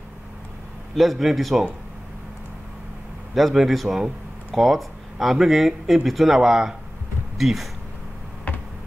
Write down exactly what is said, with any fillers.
Let's bring this one. Let's bring this one. Cut and bring it in between our div.